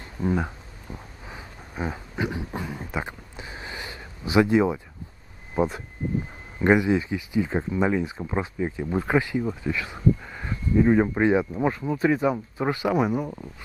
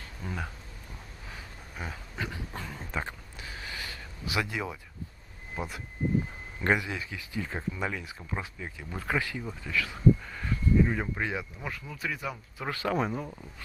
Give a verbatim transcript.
На. Так. Заделать под газельский стиль, как на Ленинском проспекте. Будет красиво сейчас. И людям приятно. Может, внутри там то же самое, но